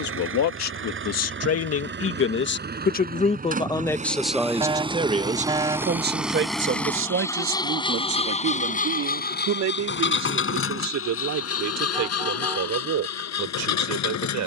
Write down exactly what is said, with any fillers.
were watched with the straining eagerness which a group of unexercised terriers concentrates on the slightest movements of a human being who may be reasonably considered likely to take them for a walk. Obtrusive over there.